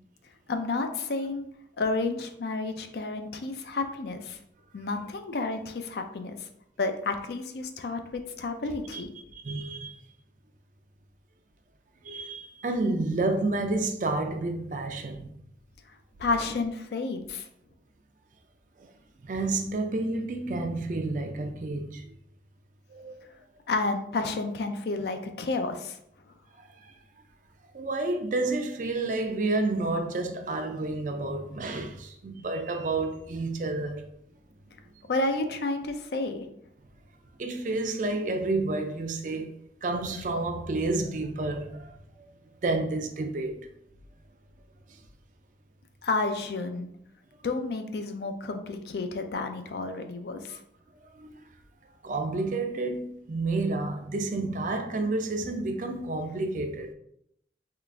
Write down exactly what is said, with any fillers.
I'm not saying arranged marriage guarantees happiness. Nothing guarantees happiness, but at least you start with stability. And love marriage start with passion, Passion fades. and stability can feel like a cage. And passion can feel like a chaos. Why does it feel like we are not just arguing about marriage, but about each other? What are you trying to say? It feels like every word you say comes from a place deeper than this debate. Arjun, don't make this more complicated than it already was. Complicated, Mera, this entire conversation become complicated.